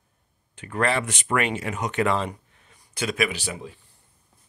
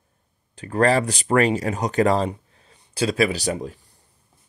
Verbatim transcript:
to grab the spring and hook it on to the pivot assembly.